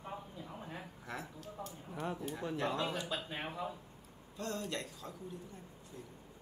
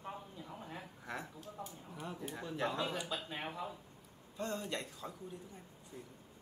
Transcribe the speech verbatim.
con nhỏ mà nè. Hả? Cũng có con nhỏ. Đó, cũng có con nhỏ. Còn biết là bịch nào thôi. Thôi thôi dậy khỏi khui đi Tuấn Anh. Phiền.